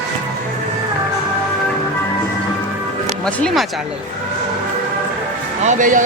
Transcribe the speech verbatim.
મછલીમાં ચાલે. હા બે